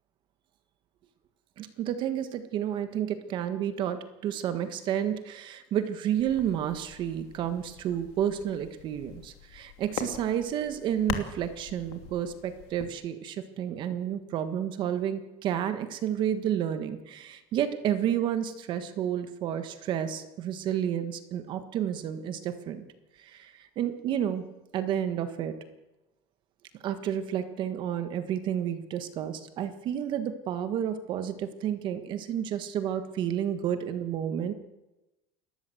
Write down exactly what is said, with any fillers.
The thing is that, you know, I think it can be taught to some extent, but real mastery comes through personal experience. Exercises in reflection, perspective shi- shifting, and, you know, problem solving can accelerate the learning. Yet everyone's threshold for stress, resilience, and optimism is different. And, you know, at the end of it, after reflecting on everything we've discussed, I feel that the power of positive thinking isn't just about feeling good in the moment,